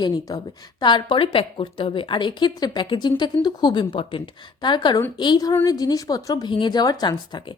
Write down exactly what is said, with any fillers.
নিতে হবে, তারপরে প্যাক করতে হবে। আর এক্ষেত্রে প্যাকেজিংটা কিন্তু খুব ইম্পর্টেন্ট, তার কারণ এই ধরনের জিনিসপত্র ভেঙে যাওয়ার চান্স থাকে।